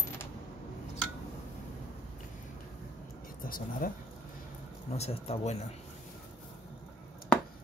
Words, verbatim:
Esta sonará, no sé, está buena.